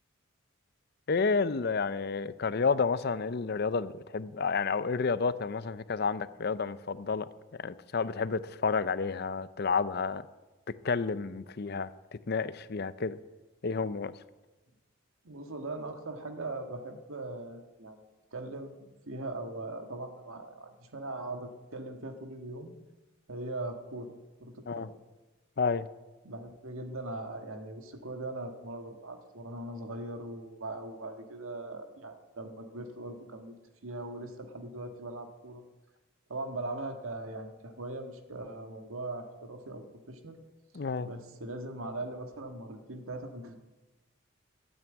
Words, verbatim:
ايه ال- يعني كرياضة مثلا، ايه الرياضة اللي بتحب يعني، او ايه الرياضات اللي مثلا في كذا عندك رياضة مفضلة يعني، سواء بتحب تتفرج عليها، تلعبها، تتكلم فيها، تتناقش فيها كده؟ ايه هم مثلا؟ بص والله انا اكتر حاجه بحب آه، يعني اتكلم فيها او آه، طبعا ما ما عنديش مانع اقعد اتكلم فيها طول اليوم. هي الكوره كره القدم. اه. هاي. بحب جدا آه، يعني بص الكوره دي انا اتمرن- قعدت اتمرنها وانا صغير وبع- وبعد كده يعني لما كبرت برضه كملت فيها ولسه لحد دلوقتي بلعب كوره. طبعا بلعبها ك يعني كهوايه مش كموضوع احترافي او بروفيشنال. هاي. بس لازم على الاقل مثلا مرتين ثلاثه في الاسبوع.